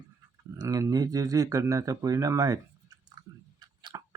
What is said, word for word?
निजीकरणाचा परिणाम आहेत.